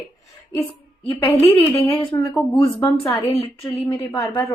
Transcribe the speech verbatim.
इस ये पहली रीडिंग है जिसमें मेरे को गूज़बम्प्स आ रहे हैं, लिटरली मेरे बार बार